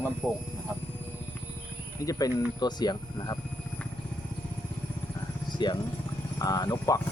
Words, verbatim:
ลำโพงนะครับนี่จะเป็นตัวเสียงนะครับเสียงนกกวัก